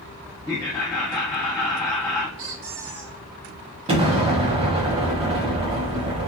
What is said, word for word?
(no speech)